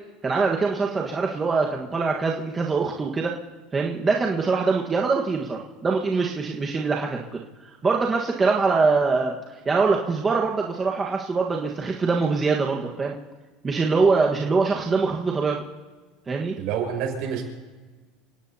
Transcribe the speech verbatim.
كان عامل قبل كده مسلسل مش عارف اللي هو كان طالع كذا كذا اخته وكده فاهم. ده كان بصراحه ده مت... يعني ده متقيل بصراحه، ده متقيل مش مش مش اللي ضحكك كده. برضك نفس الكلام على يعني اقول لك كزبره برضك بصراحه حاسه برضك بيستخف دمه بزياده برضك فاهم، مش اللي هو مش اللي هو شخص دمه خفيف بطبيعته فاهمني. اللي هو الناس دي مش